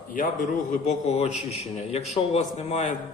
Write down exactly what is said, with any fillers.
Я беру глибокого очищення. Якщо у вас немає